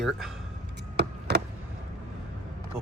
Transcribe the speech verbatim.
Here.